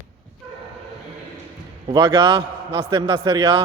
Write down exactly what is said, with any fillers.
Uwaga, następna seria.